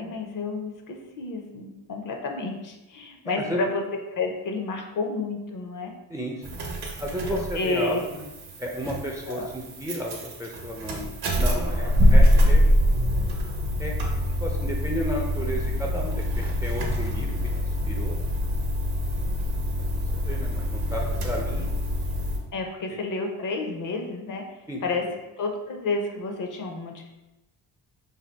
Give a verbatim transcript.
Mas eu esqueci, assim, completamente. Mas Às pra vezes você ver que ele marcou muito, não é? Isso. Às vezes você vê É. algo, eh, uma pessoa se inspira, a outra pessoa não não, é é é tipo assim, depende da natureza de cada um, de repente tem outro livro que te inspirou. Você vê, né, mas no caso pra mim É, porque você leu três vezes, né, Sim. parece que todas as vezes que você tinha uma